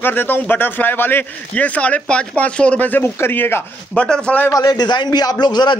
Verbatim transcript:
कर देता हूं बटरफ्लाई वाले, ये साढ़े पाँच पाँच सौ रुपए से बुक करिएगा। बटरफ्लाई वाले डिजाइन भी आप लोग जरा